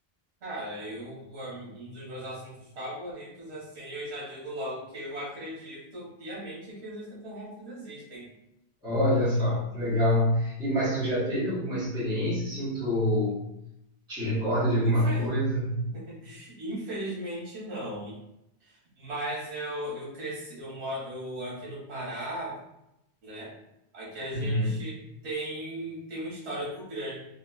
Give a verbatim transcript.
Cara, eu, ah, um dos meus assuntos favoritos, assim, eu já digo logo que eu acredito piamente que os extraterrestres existem. Olha só, que legal. E, mas tu já teve alguma experiência, assim, tu te recorda de alguma Infeliz- coisa? Infelizmente, não. Mas eu, eu cresci, eu moro eu, aqui no Pará, né? Aqui a Uhum. gente tem, tem um histórico grande.